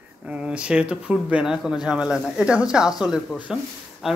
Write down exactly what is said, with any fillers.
সেহেতু ফুটবে না, কোনো ঝামেলা না। এটা হচ্ছে আসলের পোর্শন।